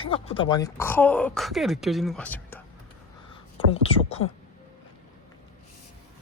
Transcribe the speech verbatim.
생각보다 많이 커, 크게 느껴지는 것 같습니다. 그런 것도 좋고